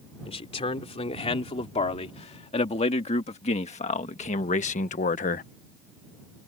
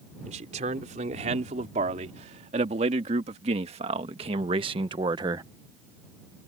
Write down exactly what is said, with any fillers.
and she turned to fling a handful of barley at a belated group of guinea fowl that came racing toward her.